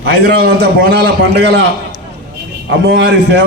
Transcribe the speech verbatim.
హైదరాబాద్ అంతా బోనాల పండుగల అమ్మవారి సేవ